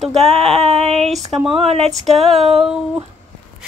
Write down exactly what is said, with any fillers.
to, guys. Come on, let's go.